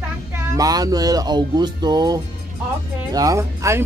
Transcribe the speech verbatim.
Danke. Manuel Augusto. Okay. Ja, ein